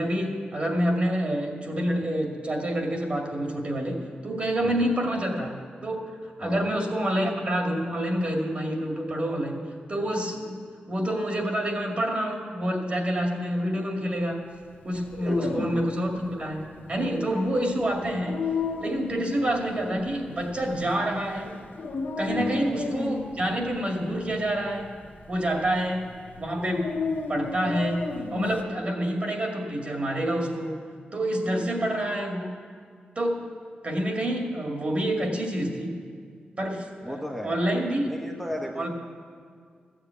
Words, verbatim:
अभी अगर मैं अपने अ, छोटे लड़के चाचा के लड़के से बात करूँ छोटे वाले, तो वो कहेगा मैं नहीं पढ़ना चाहता। तो अगर मैं उसको ऑनलाइन पकड़ा दूँ, ऑनलाइन कह दूँ भाई लूडो पढ़ो ऑनलाइन, तो वो उस- वो तो मुझे बता देगा मैं पढ़ रहा हूँ, वो जाके लास्ट में वीडियो गेम खेलेगा, उस उस फोन में कुछ और चल रहा है है नहीं? तो वो इशू आते हैं। लेकिन ट्रेडिशनल क्लास में क्या था कि बच्चा जा रहा है, कहीं ना कहीं उसको जाने पे मजबूर किया जा रहा है, वो जाता है वहाँ पे पढ़ता है, और मतलब अगर नहीं पढ़ेगा तो टीचर मारेगा उसको, तो इस डर से पढ़ रहा है वो। तो कहीं ना कहीं अ, वो भी एक अच्छी चीज थी, पर वो तो है। ऑनलाइन भी नहीं, ये तो है देखो।